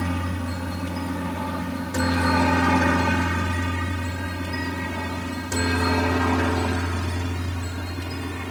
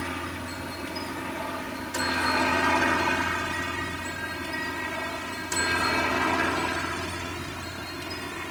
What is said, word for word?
(no speech)